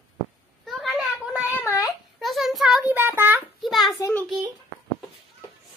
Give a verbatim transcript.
তোৰ কাৰণে একো নাই মাই ৰচোন চাও কিবা এটা কিবা আছে নেকি